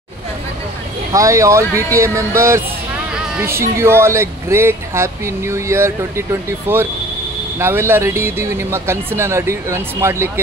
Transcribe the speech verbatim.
Hi all B T A members, wishing you all a great happy new year twenty twenty-four. ನಾವೆಲ್ಲ ready ಇದೀವಿ ನಿಮ್ಮ ಕನಸನ್ನ runs ಮಾಡಲಿಕ್ಕೆ.